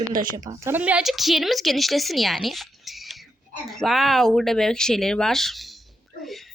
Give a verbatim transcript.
Bunu da çöpe atalım. Birazcık yerimiz genişlesin yani. Evet. Wow, burada bebek şeyleri var.